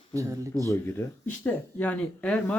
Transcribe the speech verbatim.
Bu, bu bölgede. İşte yani eğer